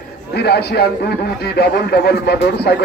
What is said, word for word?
তিরাশি আন two two T double double motor cycle